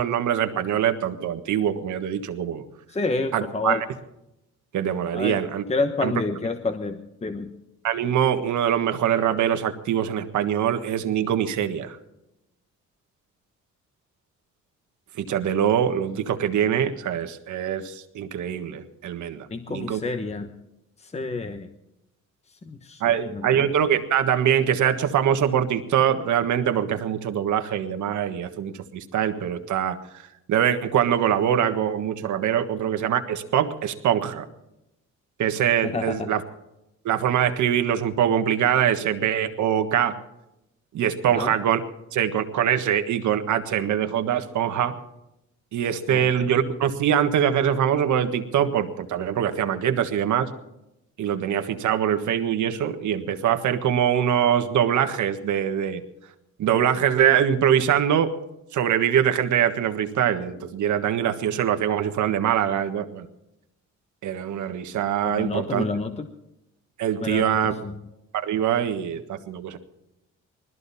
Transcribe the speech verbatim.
nombres españoles, tanto antiguos, como ya te he dicho, como Sí, por favor. actuales, que te molarían. Ay, quiero expandir, quiero expandir. Dime. Ahora mismo, uno de los mejores raperos activos en español es Nico Miseria. Fíchatelo, los discos que tiene, ¿sabes? Es increíble, el Menda. Nico, Nico Miseria. Sí. Hay, hay otro que está también, que se ha hecho famoso por TikTok realmente porque hace mucho doblaje y demás y hace mucho freestyle, pero está de vez en cuando colabora con muchos raperos. Otro que se llama Spock Esponja, que es, es la, la forma de escribirlo es un poco complicada, S P O K y Esponja con, sí, con, con S y con H en vez de J, Esponja. Y este yo lo conocía antes de hacerse famoso por el TikTok, por, por, también porque hacía maquetas y demás. Y lo tenía fichado por el Facebook y eso, y empezó a hacer como unos doblajes de, de doblajes de improvisando sobre vídeos de gente haciendo freestyle. Entonces, y era tan gracioso, lo hacía como si fueran de Málaga y todo. Bueno, era una risa ¿La importante. Noto, la noto? El tío va arriba y está haciendo cosas.